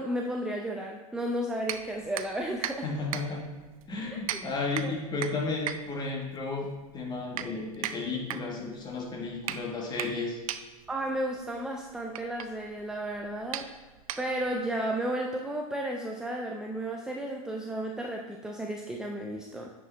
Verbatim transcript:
me pondría a llorar. No, no sabría qué hacer, la verdad. Ay, cuéntame, por ejemplo, temas de, de películas, si gustan las películas, las series. Ay, me gustan bastante las series, la verdad. Pero ya me he vuelto como perezosa de verme nuevas series, entonces solamente repito series que ya me he visto.